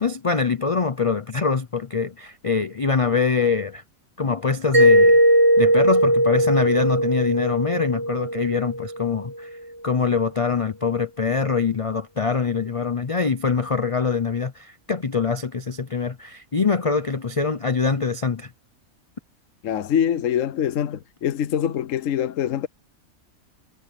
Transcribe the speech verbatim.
no es bueno el hipódromo, pero de perros, porque eh, iban a ver como apuestas de, de perros, porque para esa Navidad no tenía dinero Homero, y me acuerdo que ahí vieron pues cómo, cómo le botaron al pobre perro y lo adoptaron y lo llevaron allá, y fue el mejor regalo de Navidad. Capitulazo que es ese primero. Y me acuerdo que le pusieron ayudante de Santa. Así es, ayudante de Santa. Es chistoso porque este ayudante de Santa